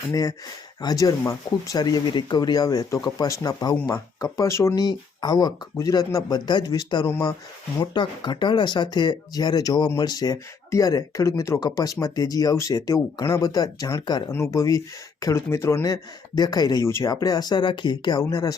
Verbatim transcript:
અને હાજરમાં ખૂબ સારી એવી રિકવરી આવે તો કપાસના ભાવમાં કપાસોની આવક ગુજરાતના બધા જ વિસ્તારોમાં મોટા ઘટાડા સાથે જ્યારે જોવા મળશે ત્યારે ખેડૂત મિત્રો કપાસમાં તેજી આવશે તેવું ઘણા બધા જાણકાર અનુભવી ખેડૂત મિત્રોને દેખાઈ રહ્યું છે. આપણે આશા રાખી કે આવનારા